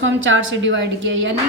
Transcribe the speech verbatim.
हम चार से डिवाइड किया यानी